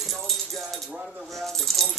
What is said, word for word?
All you guys running around the